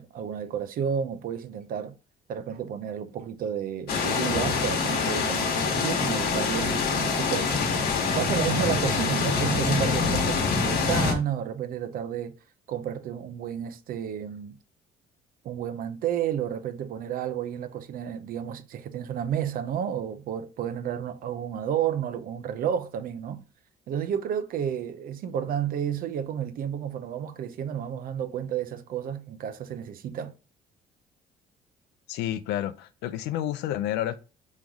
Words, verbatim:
alguna decoración o puedes intentar de repente poner un poquito de lluvia por encima de las cortinas y me gustaría súper bien. Pasa la vez a la cocina, ¿no? Puedes poner un par de plantas en la ventana o de repente tratar de comprarte un buen este un buen mantel o de repente poner algo ahí en la cocina, digamos, si es que tienes una mesa, ¿no? O por- poder dar un, algún adorno, algún- un reloj también, ¿no? Entonces yo creo que es importante eso y ya con el tiempo, conforme vamos creciendo, nos vamos dando cuenta de esas cosas que en casa se necesitan. Sí, claro. Lo que sí me gusta tener ahora